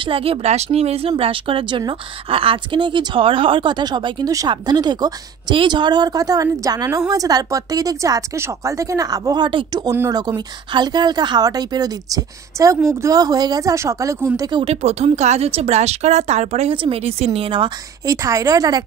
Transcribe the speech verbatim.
লাগিয়ে ব্রাশ নিয়ে বেরিয়েছিলাম ব্রাশ করার জন্য। আর আজকে নাকি ঝড় হওয়ার কথা, সবাই কিন্তু সাবধানে থেকো। যেই ঝড় হওয়ার কথা মানে জানানো হয়েছে তারপর থেকে দেখছি আজকে সকাল থেকে না আবহাওয়াটা একটু অন্যরকমই, হালকা হালকা হাওয়া টাইপেরও দিচ্ছে। যাই হোক, মুখ ধোয়া হয়ে গেছে আর সকালে ঘুম থেকে উঠে প্রথম কাজ হচ্ছে ব্রাশ করা, তারপরে হচ্ছে মেডিসিন নিয়ে নেওয়া। এই থাইরয়েড আর